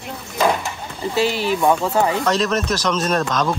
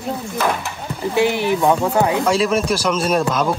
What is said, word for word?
त्यही भएको छ है। अहिले पनि त्यो सम्झना भावुक